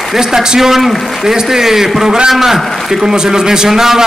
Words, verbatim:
de esta acción, de este programa que, como se los mencionaba,